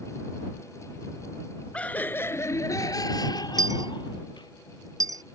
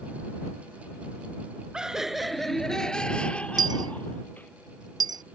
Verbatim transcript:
(no speech)